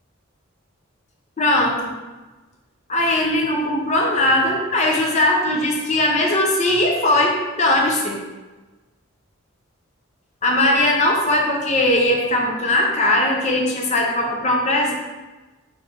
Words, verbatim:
Pronto. Aí ele não comprou nada. Aí o José Arthur disse que ia mesmo assim e foi. Dane-se. A Maria não foi porque ia ficar muito na cara que ele tinha saído para comprar um presente.